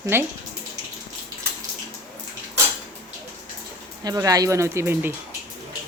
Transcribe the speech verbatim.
नाही. हे बघा आई बनवती भेंडी.